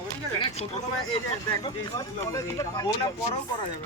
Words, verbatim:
ঠিক আছে প্রথমে এই যে দেখ যে ওটা পরেও করা যাবে